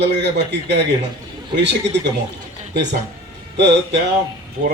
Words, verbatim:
काय बाकी काय घेणं, पैसे किती कमव ते सांग. तर त्या